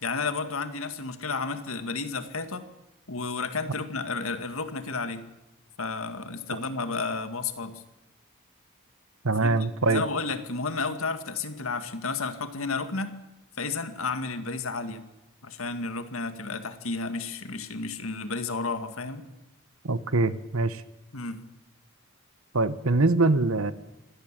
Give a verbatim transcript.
يعني انا برضو عندي نفس المشكله، عملت باريزه في حيطه وركنت ركنه الركنه كده عليها، فاستخدامها بقى باظ خالص. تمام زي ما طيب. بقول لك مهم قوي تعرف تقسيمه العفش. انت مثلا تحط هنا ركنه، فاذا اعمل الباريزه عاليه عشان الركنه تبقى تحتيها، مش مش مش الباريزه وراها، فاهم؟ اوكي ماشي. امم طيب بالنسبة